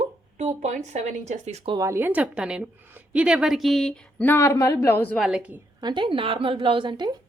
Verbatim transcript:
Two point seven inches తీసుకోవాలి అని చెప్తాను నేను. ఇది ఎవరికి? నార్మల్ బ్లౌజ్ వాళ్ళకి. అంటే నార్మల్ బ్లౌజ్ అంటే